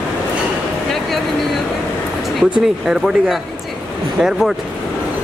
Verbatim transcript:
क्या क्या भी नहीं, कुछ नहीं, एयरपोर्ट ही गया, एयरपोर्ट